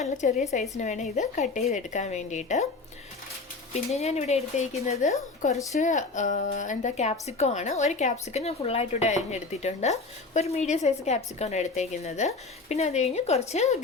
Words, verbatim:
നല്ല ചെറിയ സൈസിന് വേണം ഇത് കട്ട് ചെയ്തെടുക്കാൻ വേണ്ടിയിട്ട്. പിന്നെ ഞാൻ ഇവിടെ എടുത്തേക്കുന്നത് കുറച്ച് എന്താ ക്യാപ്സിക്കം ആണ്. ഒരു ക്യാപ്സിക്കം ഞാൻ ഫുള്ളായിട്ടിവിടെ അരിഞ്ഞെടുത്തിട്ടുണ്ട്. ഒരു മീഡിയം സൈസ് ക്യാപ്സിക്കമാണ് എടുത്തേക്കുന്നത്. പിന്നെ അത് കഴിഞ്ഞ് കുറച്ച്